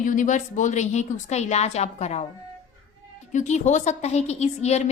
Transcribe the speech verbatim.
universe बोल रही है कि उसका इलाज आप कराओ, क्योंकि हो सकता है कि इस ईयर में